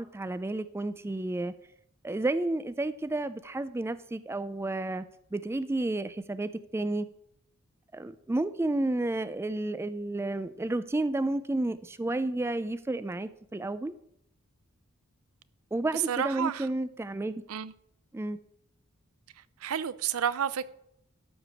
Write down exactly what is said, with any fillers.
عملت على بالِك وأنتِ زي زي كده بتحاسبي نَفْسِك أو بتعيدي حساباتِك تاني، آآ ممكن ال ال الروتين ده ممكن ي شوية يفرق معاكِ في الأول، وبعد كده بصراحة ح ممكن تعملي إمم. إمم. حلو بصراحة فك